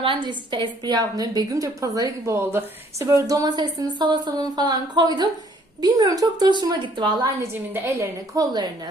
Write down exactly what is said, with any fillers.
Ben de işte espri yapmıyorum. Begümce pazarı gibi oldu. İşte böyle domatesimi, salatalımı falan koydum. Bilmiyorum, çok da hoşuma gitti vallahi. Anneciğimin de ellerine, kollarını,